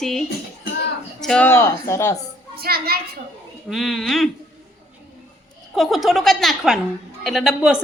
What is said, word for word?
છ સરસ હમ ખોખું થોડુંક જ નાખવાનું એટલે ડબ્બો